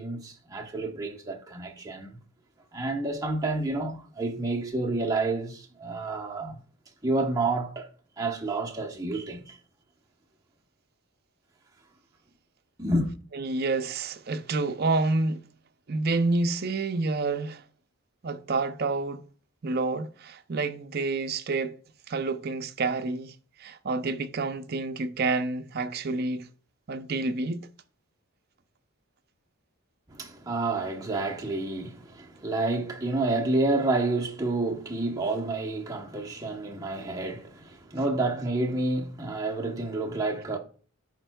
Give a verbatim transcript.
things actually brings that connection. And uh, sometimes, you know, it makes you realize uh, you are not as lost as you think. Yes, uh, true. Um, when you say you're a thought out Lord, like they step uh, looking scary, or they become thing you can actually uh, deal with. Ah, exactly. Like, you know, earlier I used to keep all my confession in my head. You know, that made me uh, everything look like uh,